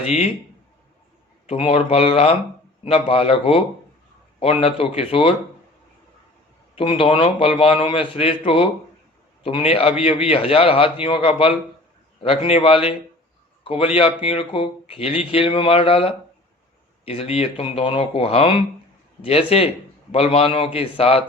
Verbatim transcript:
जी तुम और बलराम न बालक हो और न तो किशोर, तुम दोनों बलवानों में श्रेष्ठ हो। तुमने अभी अभी हजार हाथियों का बल रखने वाले कुबलिया पीड़ को खेली खेल में मार डाला, इसलिए तुम दोनों को हम जैसे बलवानों के साथ